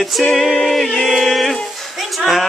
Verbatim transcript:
To you.